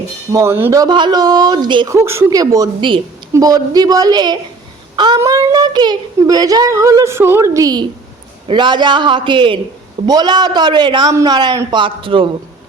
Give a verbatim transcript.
মন্দ ভালো দেখুক সুখে বদ্যি। বদ্যি বলে, আমার নাকে বেজায় হলো সর্দি। রাজা হাঁকেন, বোলাও তবে রামনারায়ণ পাত্র।